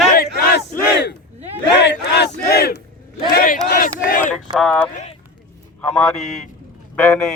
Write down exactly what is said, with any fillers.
Let us live. Let us live. Let us live. हमारी बहनें